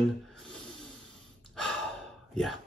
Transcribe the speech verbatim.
Yeah.